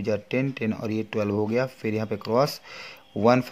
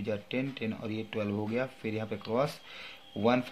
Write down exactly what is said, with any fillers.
Ten ten और ये twelve हो गया। फिर यहाँ पे क्रॉस वन